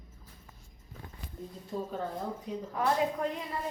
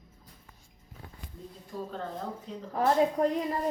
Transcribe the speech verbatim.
ਜੀ ਜਿੱਥੋਂ ਕਰਾਇਆ ਉੱਥੇ ਦਿਖਾ। ਆ ਦੇਖੋ ਜੀ ਇਹਨਾਂ ਦੇ